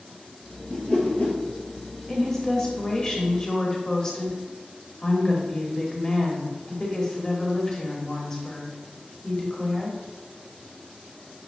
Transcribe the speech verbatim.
In his desperation, George boasted, "I'm going to be a big man, the biggest that ever lived here in Warrensburg," he declared.